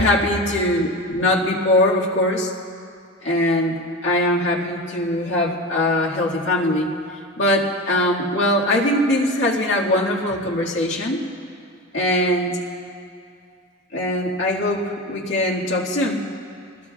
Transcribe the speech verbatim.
Happy to not be poor, of course, and I am happy to have a healthy family. But, um, well, I think this has been a wonderful conversation, and, and I hope we can talk soon.